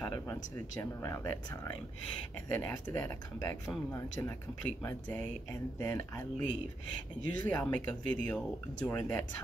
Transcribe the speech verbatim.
try to run to the gym around that time. And then after that, I come back from lunch and I complete my day, and then I leave. And usually I'll make a video during that time.